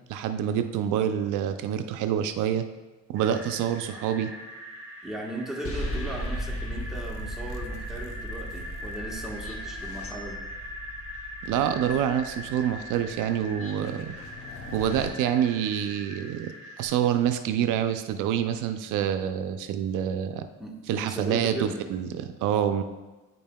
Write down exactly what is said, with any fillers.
لحد ما جبت موبايل آه، كاميرته حلوة شوية وبدأت أصور صحابي. يعني أنت تقدر تقول على نفسك إن أنت مصور محترف دلوقتي ولا لسه ما وصلتش للمرحلة دي؟ لا أقدر أقول على نفسي مصور محترف يعني و... وبدأت يعني أصور ناس كبيرة يعني يستدعوني مثلا في في ال... في الحفلات مسابقات وكده. وفي ال... اه